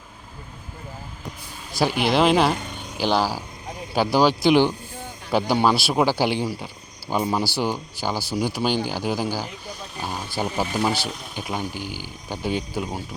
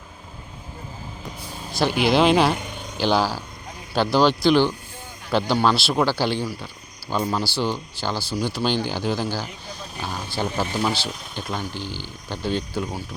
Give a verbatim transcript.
సరే, ఏదేమైనా ఇలా పెద్ద వ్యక్తులు పెద్ద మనసు కూడా కలిగి ఉంటారు. వాళ్ళ మనసు చాలా సున్నితమైంది, అదేవిధంగా చాలా పెద్ద మనసు ఇట్లాంటి పెద్ద వ్యక్తులకు ఉంటుంది.